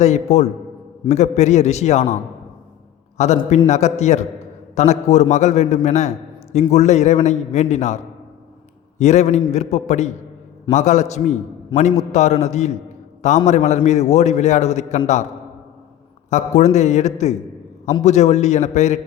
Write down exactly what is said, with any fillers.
இதைப்போல் மிகப்பெரிய ரிஷியானான். அதன் பின் அகத்தியர் தனக்கு ஒரு மகள் வேண்டும் என இங்குள்ள இறைவனை வேண்டினார். இறைவனின் விருப்பப்படி மகாலட்சுமி மணிமுத்தாறு நதியில் தாமரை மலர் மீது ஓடி விளையாடுவதைக் கண்டார். அக்குழந்தையை எடுத்து அம்புஜவல்லி என பெயரிட்டு